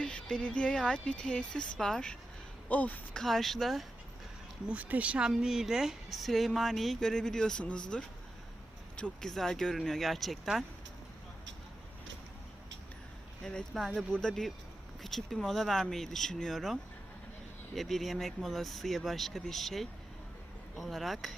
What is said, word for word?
Belediyeye ait bir tesis var. Of, karşıda muhteşemliğiyle Süleymaniye'yi görebiliyorsunuzdur. Çok güzel görünüyor gerçekten. Evet, ben de burada bir küçük bir mola vermeyi düşünüyorum. Ya bir yemek molası ya başka bir şey olarak